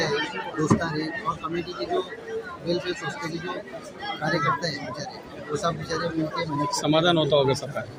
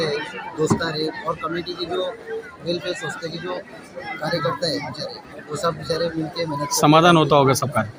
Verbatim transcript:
दोस्तार है और कमेटी की जो वेलफेयर सोसाइटी की जो कार्यकर्ता है बेचारे वो सब बेचारे मिलके मेहनत समाधान होता होगा सबका।